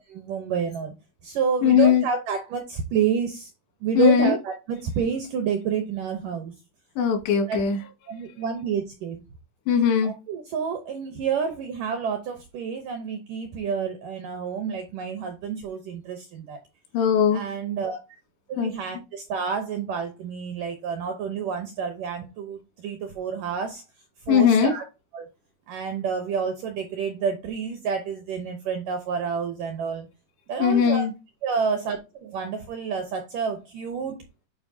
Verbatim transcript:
in Mumbai and all. So we don't Mm-hmm. have that much space. We don't have Mm-hmm. that much space to decorate in our house. Okay, That okay. one B H K. Mm-hmm. So in here we have lots of space and we keep here in our home. Like my husband shows interest in that, Oh, and uh, we hang okay. the stars in balcony. Like uh, not only one star, we hang two, three to four stars, four Mm-hmm. stars, and uh, we also decorate the trees that is in in front of our house and all. That was uh, Mm-hmm. uh, such a wonderful, uh, such a cute.